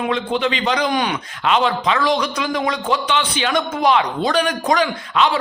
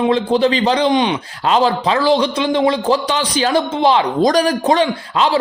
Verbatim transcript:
உங்களுக்கு உதவி வரும். அவர் பரலோகத்திலிருந்து உங்களுக்கு ஒத்தாசி அனுப்புவார். உடனுக்குடன் அவர்